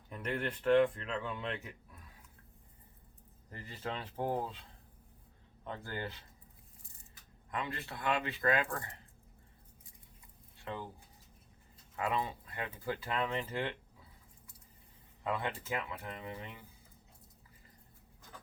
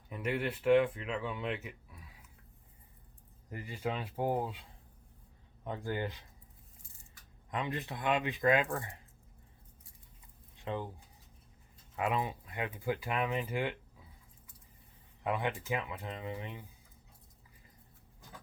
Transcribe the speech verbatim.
and do this stuff, you're not going to make it. It just unspoils like this. I'm just a hobby scrapper, so I don't have to put time into it. I don't have to count my time, I mean.